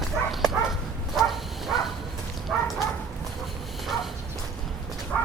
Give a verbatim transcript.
(no speech)